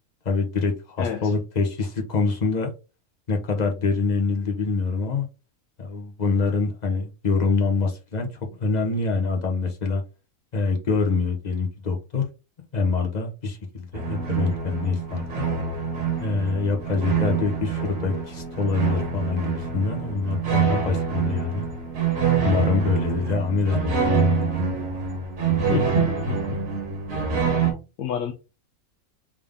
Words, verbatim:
Tabii direkt Evet. hastalık teşhisi konusunda ne kadar derine inildi bilmiyorum ama ya bunların hani yorumlanması falan çok önemli yani adam mesela e, görmüyor diyelim ki doktor M R'da bir şekilde ya da röntgen neyse artık e, yapacak ya diyor ki şurada kist olabilir falan gibisinden onlar sonra başladı yani. Umarım böyle bir devam eder. Hı hı, hı hı. Umarım